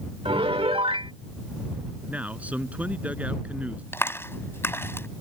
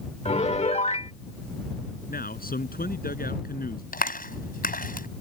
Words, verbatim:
Now some twenty dugout canoes.